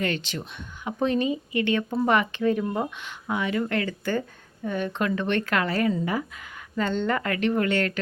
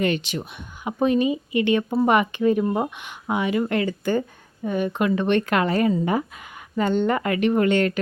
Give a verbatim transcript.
കഴിച്ചു. അപ്പോൾ ഇനി ഇടിയപ്പം ബാക്കി വരുമ്പോൾ ആരും എടുത്ത് കൊണ്ടുപോയി കളയണ്ട. നല്ല അടിപൊളിയായിട്ട്